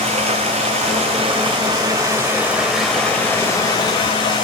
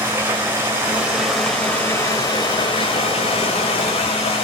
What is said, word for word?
(no speech)